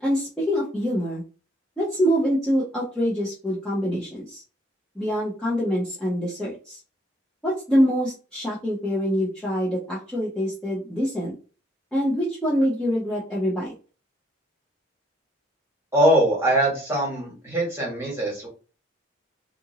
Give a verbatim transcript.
And speaking of humor, let's move into outrageous food combinations beyond condiments and desserts. What's the most shocking pairing you've tried that actually tasted decent? And which one made you regret every bite? Oh, I had some hits and misses.